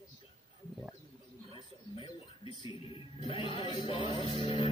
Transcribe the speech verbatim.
Ya.